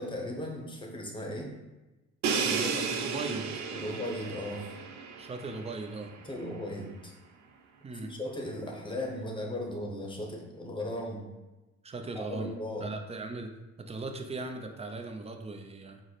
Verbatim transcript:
تقريبا مش فاكر اسمها ايه. الأبيض. الأبيض اه. شاطئ الأبيض اه. شاطئ الأبيض. في مم. شاطئ الأحلام ولا برضه ولا شاطئ الغرام. شاطئ على الغرام، لا الله. لا، بتعمل ما تغلطش فيه يا عم، ده بتاع ليلى مراد ويعني.